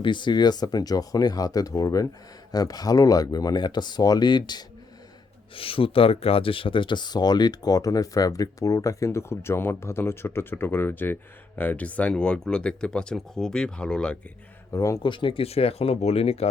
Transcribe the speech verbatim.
Be serious, আপনি যখনই হাতে ধরবেন ভালো লাগবে। মানে একটা সলিড সুতার কাজের সাথে একটা সলিড কটনের ফ্যাব্রিক, পুরোটা কিন্তু খুব জমাট বাঁধানো ছোট ছোট করে যে ডিজাইন ওয়ার্কগুলো দেখতে পাচ্ছেন, খুবই ভালো লাগে। রংকশ নিয়ে কিছু এখনও বলিনি।